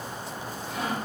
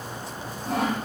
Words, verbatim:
(no speech)